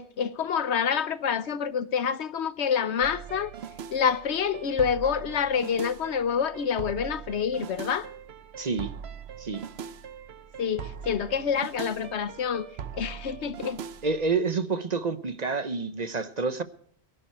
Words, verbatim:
es como rara la preparación porque ustedes hacen como que la masa la fríen y luego la rellenan con el huevo y la vuelven a freír, ¿verdad? Sí, sí. Sí, siento que es larga la preparación. Es, es un poquito complicada y desastrosa